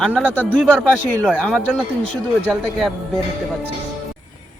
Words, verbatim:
আন্নালা তার দুইবার পাশেই লয়, আমার জন্য তুই শুধু জেল থেকে বের হতে পারছিস।